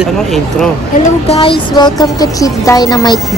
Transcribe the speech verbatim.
Anong intro? Hello guys! Welcome to Cheap Dynamite